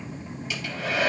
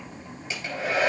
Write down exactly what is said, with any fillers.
(no speech)